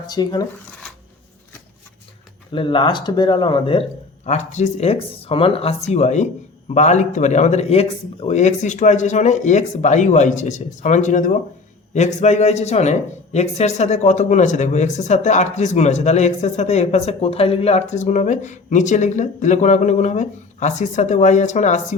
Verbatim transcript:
রাখছি এখানে। তাহলে লাস্ট বেরালো আমাদের আটত্রিশ এক্স সমান আশি ওয়াই, বা লিখতে পারি আমাদের x x is to Y চেয়েছে মানে এক্স বাই ওয়াই চেয়েছে, সমান চিহ্ন দেবো। এক্স বাই ওয়াই চেয়েছে মানে এক্সের সাথে কত গুণ আছে দেখো, এক্সের সাথে আটত্রিশ গুণ আছে, তাহলে এক্সের সাথে এর পাশে কোথায় লিখলে আটত্রিশ গুণ হবে, নিচে লিখলে, দিলে কোনাকুনি গুণ হবে। আশির সাথে ওয়াই আছে মানে আশি